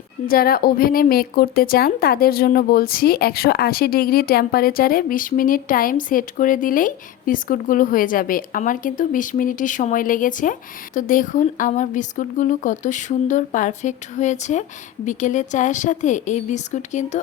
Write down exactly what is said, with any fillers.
যারা ওভেনে মেক করতে চান তাদের জন্য বলছি একশো আশি ডিগ্রি টেম্পারেচারে বিশ মিনিট টাইম সেট করে দিলেই বিস্কুটগুলো হয়ে যাবে। আমার কিন্তু বিশ মিনিটই সময় লেগেছে। তো দেখুন আমার বিস্কুটগুলো কত সুন্দর পারফেক্ট হয়েছে। বিকেলের চায়ের সাথে এই বিস্কুট কিন্তু